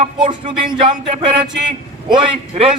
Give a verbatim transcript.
পরশুদিন জানতে পেরেছি ওই